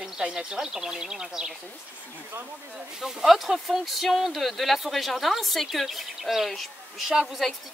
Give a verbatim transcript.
une taille naturelle comme on est non interventionnistes. Donc autre fonction de, de la forêt-jardin, c'est que euh, Charles vous a expliqué